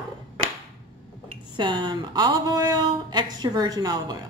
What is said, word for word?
some olive oil, extra virgin olive oil.